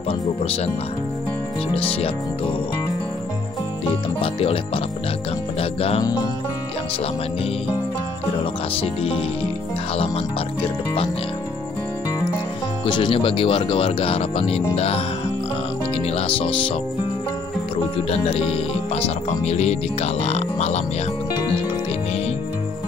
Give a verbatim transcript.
delapan puluh persen lah sudah siap untuk ditempati oleh para pedagang-pedagang yang selama ini direlokasi di halaman parkir depannya. Khususnya bagi warga-warga Harapan Indah, inilah sosok perwujudan dari Pasar Family di kala malam ya, bentuknya seperti ini.